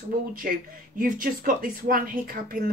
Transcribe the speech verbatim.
towards you. You've just got this one hiccup in the